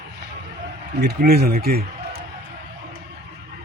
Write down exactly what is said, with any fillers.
Gate খুলেছে নাকি?